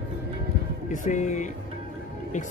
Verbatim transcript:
इसे